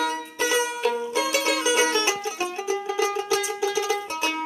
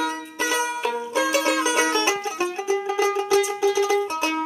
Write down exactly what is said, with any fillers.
(no speech)